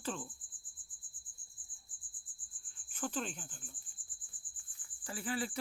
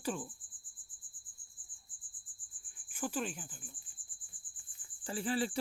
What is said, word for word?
সতেরো সতেরো এখানে থাকলো, তাহলে এখানে লিখতে